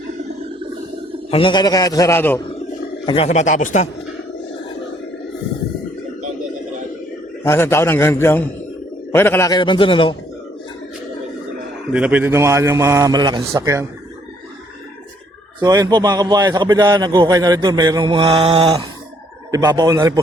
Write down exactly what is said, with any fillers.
Hanggang kailan kaya ito sarado? Hanggang sa matapos na? Ah, isang taon hanggang dyan. Okay, nakalaki naman doon, ano? Hindi na pwede dumaan yung mga malalaking sasakyan. So, ayun po mga kababayan, sa kabila, nag-ukay na rin doon. Mayroong mga ibabaon na rin po